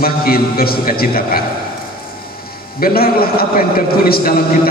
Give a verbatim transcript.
makin bersuka cita, Pak. Benarlah apa yang tertulis dalam kitab